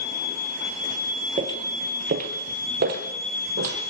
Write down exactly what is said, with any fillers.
(no speech)